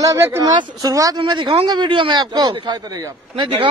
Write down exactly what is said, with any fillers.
व्यक्ति मैं शुरुआत में मैं दिखाऊंगा वीडियो में आपको नहीं दिखाऊंगा।